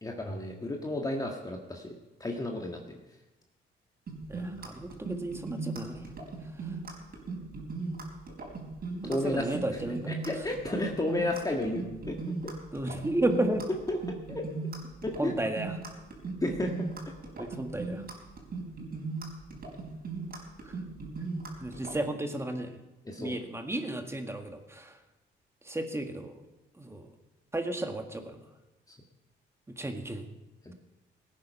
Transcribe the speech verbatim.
だからね、ウルトも大ナーフ食らったし、大変なことになってる。いや、ウルト別にそんな強くない。透明な透明なスカイもいる。本体だよ。本体だよ。実際本当にそんな感じだよ。見える。まあ見えるのは強いんだろうけど、実際強いけど、そう解除したら終わっちゃうからな。うちゃいにいける。